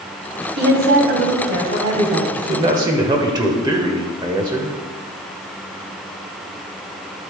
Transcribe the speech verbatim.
Exactly. That's what I do. Did not seem to help you to a theory, I answered.